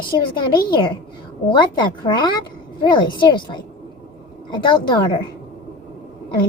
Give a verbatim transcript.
she was going to be here. What the crap? Really, seriously. Adult daughter. I mean,